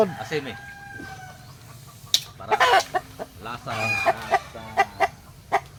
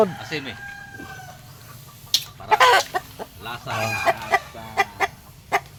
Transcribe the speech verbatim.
Asim eh. Para lasa. Lasa.